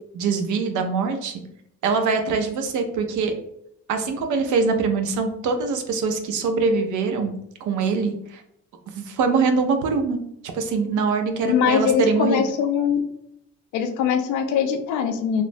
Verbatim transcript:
desvie da morte, ela vai atrás de você, porque assim como ele fez na premonição, todas as pessoas que sobreviveram com ele foi morrendo uma por uma. Tipo assim, na ordem que era pra Mas elas eles terem morrido. começam, eles começam a acreditar nesse menino.